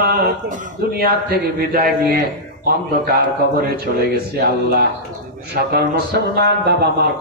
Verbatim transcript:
দুনিয়া থেকে বিদায় নিয়ে অন্ধকার কবরে চলে গেছে। আল্লাহ সকল মুসলমান বাবা মার